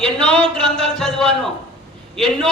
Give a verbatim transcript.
ఎన్నో గ్రంథాలు చదివాను, ఎన్నో